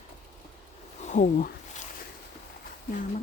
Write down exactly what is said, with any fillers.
โหงาม